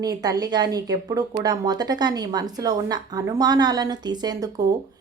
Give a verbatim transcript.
నీ తల్లిగా నీకెప్పుడు కూడా మొదటగా నీ మనసులో ఉన్న అనుమానాలను తీసేందుకు